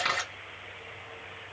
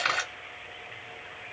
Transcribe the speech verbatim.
(no speech)